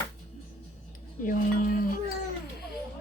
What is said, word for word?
yung